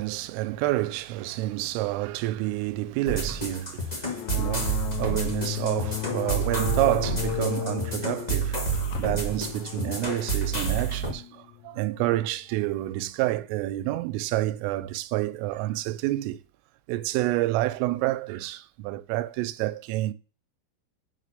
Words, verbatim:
And courage seems uh, to be the pillars here. You know, awareness of uh, when thoughts become unproductive, balance between analysis and actions, and courage to decide, uh, you know, decide uh, despite uh, uncertainty. It's a lifelong practice, but a practice that can